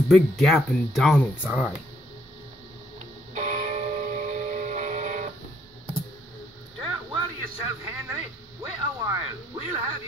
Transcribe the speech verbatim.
Big gap in Donald's eye. Don't worry yourself, Henry. Wait a while. We'll have you.